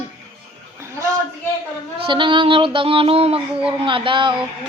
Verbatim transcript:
Siya nangangarod ang ano, mag-uurong nga daw.